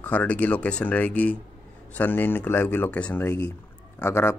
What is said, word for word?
खरड़ की लोकेशन रहेगी, सनी इनक्लेव की लोकेशन रहेगी। अगर आप